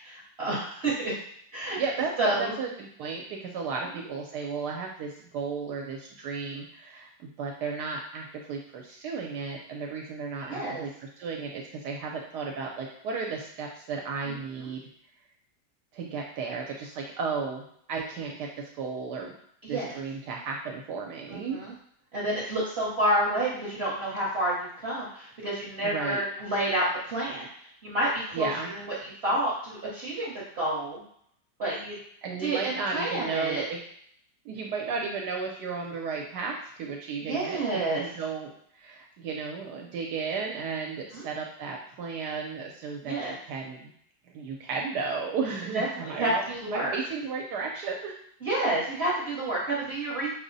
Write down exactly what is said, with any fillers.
Uh, Yeah, that's a that's so a good point because a lot of people will say, "Well, I have this goal or this dream," but they're not actively pursuing it, and the reason they're not actively yes. pursuing it is because they haven't thought about, like, what are the steps that I Mhm. need to get there? They're just like, "Oh, I can't get this goal or this Yes. dream to happen for me." Mhm. And then it looks so far away because you don't know how far you've come because you Right. never laid out the plan. You might be closer Yeah. than what you thought to achieving the goal, but you And you might didn't not even plan know it. if you might not even know if you're on the right path to achieving it if you Yes. don't, you know, dig in and Mhm. set up that plan so that you Yes. can you can know, Definitely. You "Am have I to do the am I work. facing the right direction?" Yes, you have to do the work. You have to do your